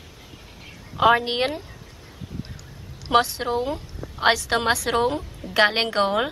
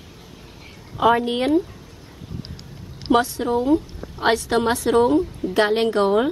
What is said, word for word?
onion, mushroom, oyster mushroom, galangal,